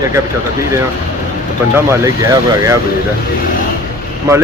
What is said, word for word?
ਅੱਗੇ ਪਿੱਛੇ ਤਾਂ ਠੀਕ ਰਿਹਾ ਬੰਦਾ ਮਾਲੇ ਗਿਆ ਬੜਾ ਗਿਆ ਬਲੇ ਦਾ